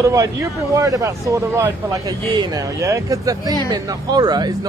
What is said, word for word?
Ride. You've been worried about Saw the Ride for like a year now, yeah? Because the theme yeah. in the horror is not